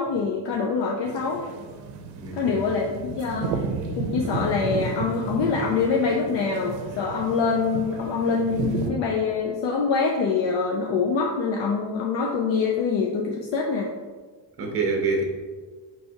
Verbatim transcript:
thì có đủ loại cá sấu. Có điều là chỉ sợ là ông không biết là ông đi máy bay lúc nào, sợ ông lên ông, ông lên máy bay sớm quá thì nó uổng mất, nên là ông ông nói tôi nghe cái gì tôi kịp sắp xếp nè. Ok ok.